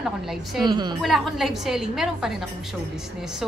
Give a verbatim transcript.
akong live selling. Mm-hmm. Pag wala akong live selling, meron pa rin akong show business. So,